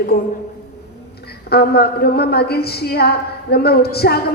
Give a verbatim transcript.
இருக்கும். ஆமா, ரொம்ப மகிழ்ச்சியா ரொம்ப உற்சாகம்